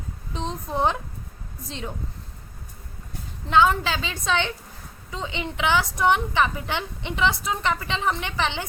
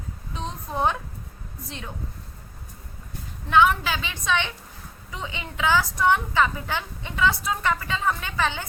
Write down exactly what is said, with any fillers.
two four zero. Now on debit side, to interest on capital. Interest on capital हमने पहले